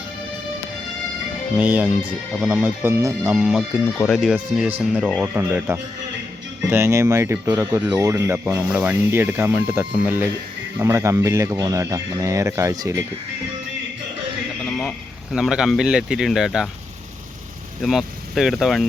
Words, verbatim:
May അഞ്ച്. അപ്പോൾ നമ്മളിപ്പോൾ ഇന്ന് നമുക്ക് ഇന്ന് കുറേ ദിവസത്തിന് ശേഷം ഇന്നൊരു ഓട്ടം ഉണ്ട് കേട്ടോ. തേങ്ങയുമായി ടിപ്ടൂറൊക്കെ ഒരു ലോഡുണ്ട്. അപ്പോൾ നമ്മുടെ വണ്ടി എടുക്കാൻ വേണ്ടിയിട്ട് തട്ടുമ്പലിലേക്ക് നമ്മുടെ കമ്പനിയിലേക്ക് പോകുന്നത് കേട്ടോ. നേരെ കാഴ്ചയിലേക്ക്. അപ്പോൾ നമ്മൾ നമ്മുടെ കമ്പനിയിൽ എത്തിയിട്ടുണ്ട് കേട്ടോ. ഇത് മൊത്തം എടുത്ത വണ്ടി